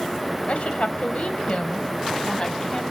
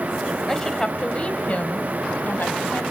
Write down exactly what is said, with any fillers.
I should have to leave him, and I can't